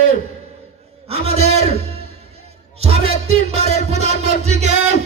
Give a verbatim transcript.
আমাদের সাবেক তিনবারের প্রধানমন্ত্রীকে